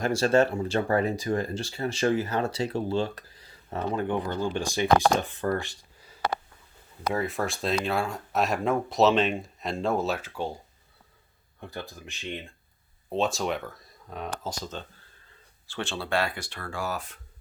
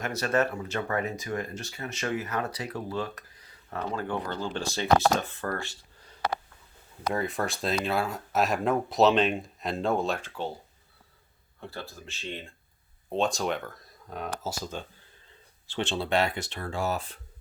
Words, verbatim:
Having said that, I'm going to jump right into it and just kind of show you how to take a look. Uh, I want to go over a little bit of safety stuff first. Very first thing, you know, I, don't, I have no plumbing and no electrical hooked up to the machine whatsoever. Uh, also, the switch on the back is turned off.